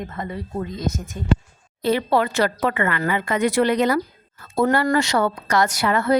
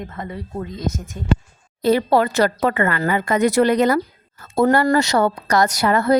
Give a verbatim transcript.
ভালোই করিয়ে এসেছে। এরপর চটপট রান্নার কাজে চলে গেলাম। অন্যান্য সব কাজ সারা হয়ে